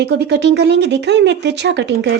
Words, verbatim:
को भी कटिंग कर लेंगे। देखो मैं तो अच्छा कटिंग कर